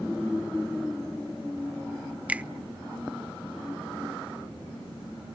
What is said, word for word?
(no speech)